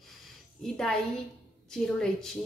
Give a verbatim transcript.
E daí tira o leitinho.